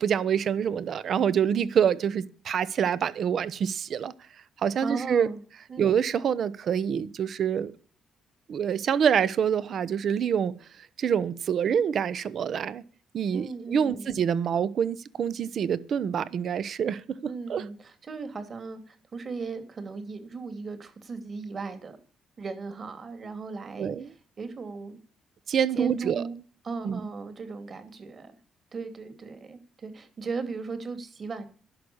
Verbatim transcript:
不讲卫生什么的，然后就立刻就是爬起来把那个碗去洗了。好像就是哦，有的嗯。时候呢，可以就是呃，相对来说的话，就是利用这种责任感什么来以嗯嗯。用自己的矛攻击攻击自己的盾吧，应该是。嗯，就是好像同时也可能引入一个除自己以外的人哈，然后来对。有一种监督者，监督，嗯嗯。嗯，这种感觉。对对对，对。你觉得比如说就洗碗